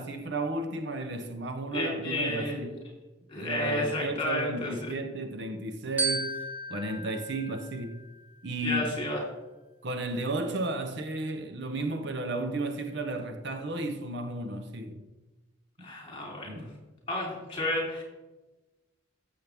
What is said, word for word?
cifra última y le sumas uno a la última. Eh, eh, exactamente, treinta y siete, sí. treinta y seis, cuarenta y cinco, así. Y, y así va. Con el de ocho hace lo mismo, pero a la última cifra le restas dos y sumas uno, sí. Ah, bueno. Ah, chévere.